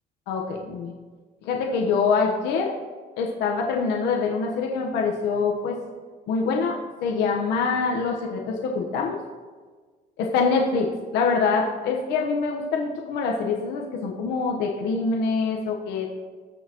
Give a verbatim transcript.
Ah, ok, muy bien. Fíjate que yo ayer estaba terminando de ver una serie que me pareció pues muy buena. Se llama Los secretos que ocultamos. Está en Netflix. La verdad es que a mí me gustan mucho como las series esas que son como de crímenes o que